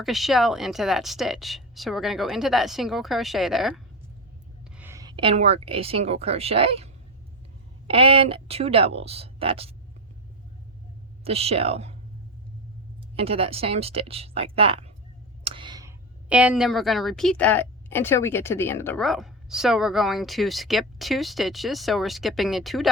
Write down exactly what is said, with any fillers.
a shell into that stitch. So we're going to go into that single crochet there and work a single crochet and two doubles. That's the shell into that same stitch, like that. And then we're going to repeat that until we get to the end of the row. So we're going to skip two stitches. So we're skipping the two doubles.